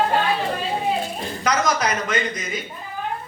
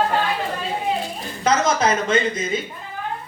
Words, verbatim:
తర్వాత ఆయన బయలుదేరి